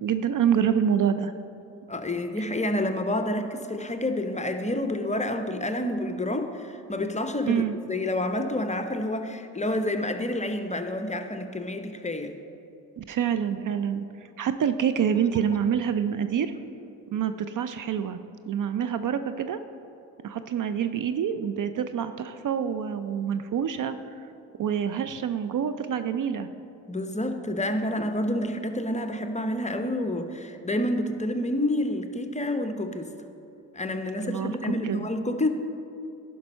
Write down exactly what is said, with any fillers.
جدًا، أنا مجرّبة الموضوع ده. آه، يعني دي حقيقة أنا لمّا باقعد أركّز في الحاجة بالمقادير وبالورقة وبالقلم وبالجرام، ما بيطلعش غير إمم. زي لو عملته وأنا عارفة اللي هو اللي هو زي مقادير العين بقى، اللي هو أنتِ عارفة إن الكمية دي كفاية. فعلًا، فعلًا. حتى الكيكة يا بنتي لمّا أعملها بالمقادير ما بتطلعش حلوة، لمّا أعملها بركة كده، أحط المقادير بإيدي بتطلع تحفة و ومنفوشة وهشة من جوّه، بتطلع جميلة. بالضبط، ده أنا فعلًا أنا برضه من الحاجات اللي أنا باحب أعملها أوي ودايمًا بتطلب منّي الكيكة والcookies. أنا من الناس اللي الله! بتحب تعمل اللي هو الcookies. الcookies